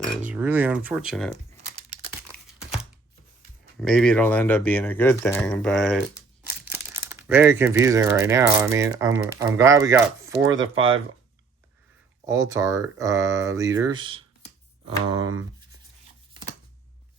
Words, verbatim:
is really unfortunate. Maybe it'll end up being a good thing, but very confusing right now. I mean, I'm I'm glad we got four of the five Alt Art uh, leaders. Um,